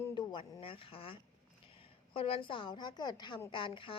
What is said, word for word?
ด่วนนะคะคนวันเสาร์ถ้าเกิดทำการค้า